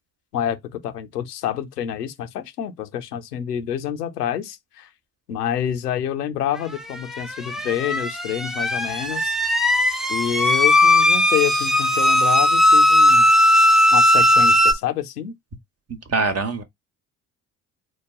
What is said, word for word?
Uma época que eu tava indo todo sábado treinar isso, mas faz tempo, as questões assim de dois anos atrás. Mas aí eu lembrava de como tinha sido o treino, os treinos mais ou menos. E eu inventei assim com o que eu lembrava e fiz um- uma sequência, sabe assim? Caramba.